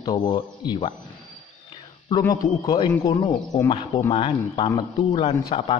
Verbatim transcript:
utawa iwak. Lumebu uga ing kono omah pomahan, pametu lan sapane